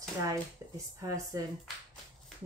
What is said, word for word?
today that this person